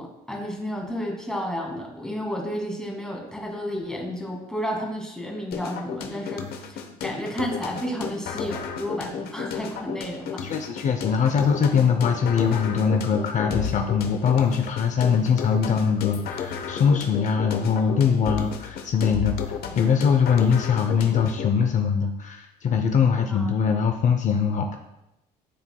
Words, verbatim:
而且是那种特别漂亮的。因为我对这些没有太多的研究，不知道它们的学名叫什么，但是感觉看起来非常的稀有。如果把它们放在国内的话，确实确实。然后加州这边的话，其实也有很多那个可爱的小动物，包括你去爬山能经常遇到那个松鼠呀，然后鹿啊之类的。有的时候如果你运气好，还能遇到熊什么的，就感觉动物还挺多的，然后风景很好。